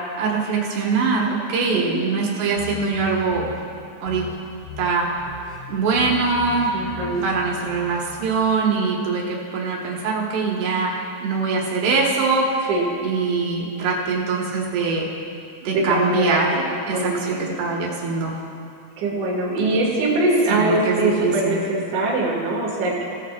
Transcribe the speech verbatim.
a reflexionar, ok, no estoy haciendo yo algo ahorita bueno Ujú. para nuestra relación y tuve que ponerme a pensar, ok, ya no voy a hacer eso Sí, y traté entonces de, de de cambiar. cambiar esa acción que Buenísimo. estaba yo haciendo. Qué bueno. Y es siempre es Sí, porque es algo súper difícil. necesario, ¿no? O sea,